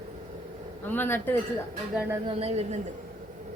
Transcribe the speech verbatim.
അമ്മ നട്ട് വെച്ചതാ. നന്നായി വരുന്നുണ്ട്.